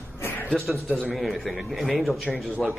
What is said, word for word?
Distance doesn't mean anything. An angel changes location.